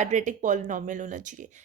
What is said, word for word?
Quadratic polynomial होना चाहिए।